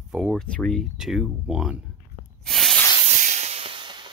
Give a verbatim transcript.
four, three, two, one.